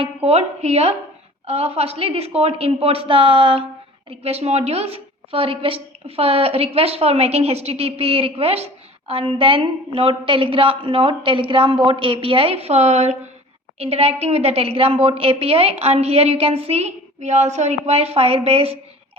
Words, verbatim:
code here. Uh, firstly, this code imports the request modules for request for request for making H T T P requests, and then Node Telegram Node Telegram bot A P I for interacting with the Telegram bot A P I. And here you can see we also require Firebase